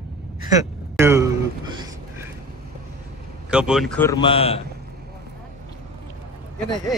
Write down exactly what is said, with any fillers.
Kebun kurma.